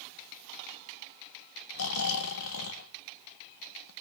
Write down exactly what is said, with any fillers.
(no speech)